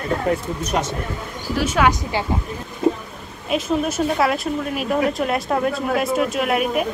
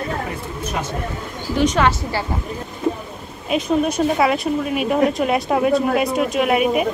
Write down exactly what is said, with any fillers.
এটা প্রাইস তো দুশো আশি দুশো আশি টাকা। এই সুন্দর সুন্দর কালেকশনগুলো নিতে হলে চলে আসতে হবে ঝুমকা স্টোর জুয়েলারিতে।